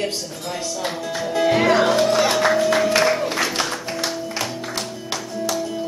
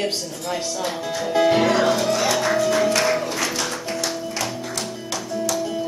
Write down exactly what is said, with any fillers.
Gibson, my song. So. Yeah.